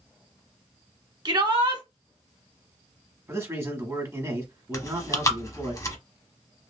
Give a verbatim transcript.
Get off! For this reason, the word innate would not now be employed.